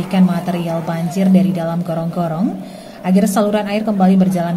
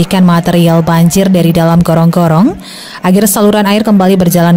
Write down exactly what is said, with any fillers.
Material banjir dari dalam gorong-gorong agar saluran air kembali berjalan